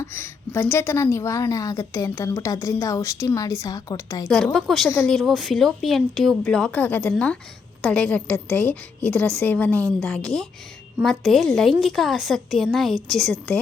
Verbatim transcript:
ಬಂಜೆತನ ನಿವಾರಣೆ ಆಗುತ್ತೆ ಅಂತ ಅಂದ್ಬಿಟ್ಟು ಅದರಿಂದ ಔಷಧಿ ಮಾಡಿ ಸಹ ಕೊಡ್ತಾ ಇದ್ದಾರೆ. ಗರ್ಭಕೋಶದಲ್ಲಿರುವ ಫಿಲೋಪಿಯನ್ ಟ್ಯೂಬ್ ಬ್ಲಾಕ್ ಆಗೋದನ್ನು ತಡೆಗಟ್ಟುತ್ತೆ ಇದರ ಸೇವನೆಯಿಂದಾಗಿ, ಮತ್ತು ಲೈಂಗಿಕ ಆಸಕ್ತಿಯನ್ನು ಹೆಚ್ಚಿಸುತ್ತೆ.